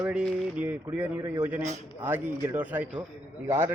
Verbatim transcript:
ಕಾವೇರಿ ಕುಡಿಯುವ ನೀರು ಯೋಜನೆ ಆಗಿ ಎರಡು ವರ್ಷ ಆಯಿತು. ಈಗ